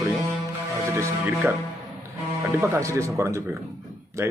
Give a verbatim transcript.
Concentration இருக்காது. கண்டிப்பாக concentration குறைஞ்சி போயிடும்.